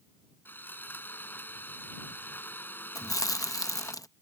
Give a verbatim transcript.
(no speech)